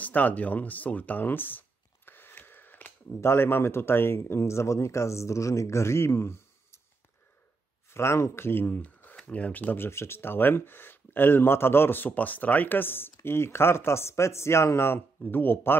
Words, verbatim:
Stadion Sultans. Dalej mamy tutaj zawodnika z drużyny Grim Franklin. Nie wiem, czy dobrze przeczytałem. El Matador Super Strikers i karta specjalna Duo Party.